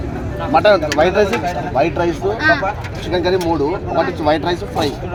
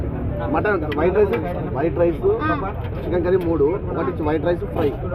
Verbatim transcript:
Mutton white rice white rice chicken curry మూడు, ఒకటి white rice fry.